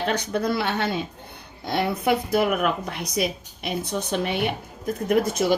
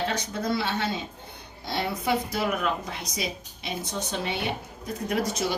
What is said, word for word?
qarash badan ma ahane five dollar ku baxaysay in soo sameeyo dadka dabada jooga